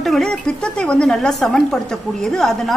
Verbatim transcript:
பித்தத்தை வந்து நல்லா சமன்படுத்தக்கூடியது. அதனால